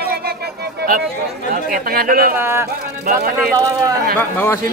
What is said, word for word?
Up. Oke, tengah dulu Pak. Bawah tengah, bawah, bawah. Mbak, bawah sini.